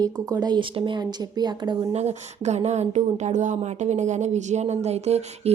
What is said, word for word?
నీకు కూడా ఇష్టమే అని చెప్పి అక్కడ ఉన్న ఘన అంటూ ఉంటాడు. ఆ మాట వినగానే విజయానంద్ అయితే